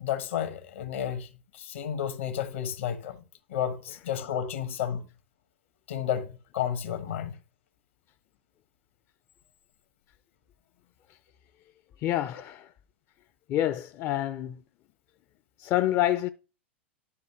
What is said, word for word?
That's why uh, seeing those nature feels like um, you are just watching something that calms your mind. Yeah, yes, and sunrise